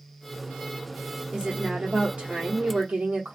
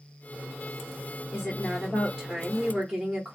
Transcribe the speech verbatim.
Is it not about time we were getting acquainted?